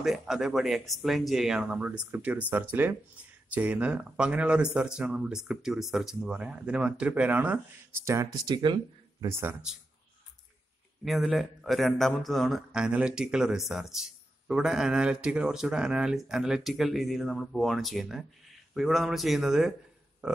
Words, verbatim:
അതെ അതേപടി എക്സ്പ്ലെയിൻ ചെയ്യുകയാണ് നമ്മൾ ഡിസ്ക്രിപ്റ്റീവ് റിസർച്ചിൽ ചെയ്യുന്നത്. അപ്പം അങ്ങനെയുള്ള റിസർച്ചിനാണ് നമ്മൾ ഡിസ്ക്രിപ്റ്റീവ് റിസർച്ച് എന്ന് പറയാം. ഇതിന് മറ്റൊരു പേരാണ് സ്റ്റാറ്റിസ്റ്റിക്കൽ റിസർച്ച്. ഇനി അതിൽ രണ്ടാമത്തതാണ് അനലിറ്റിക്കൽ റിസർച്ച്. ഇവിടെ അനാലിറ്റിക്കൽ കുറച്ചുകൂടെ അനാലി അനലിറ്റിക്കൽ രീതിയിൽ നമ്മൾ പോവുകയാണ് ചെയ്യുന്നത്. അപ്പോൾ ഇവിടെ നമ്മൾ ചെയ്യുന്നത്